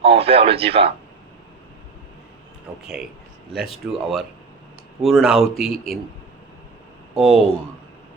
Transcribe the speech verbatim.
envers le divin. Okay, let's do our Purnahuti in Om.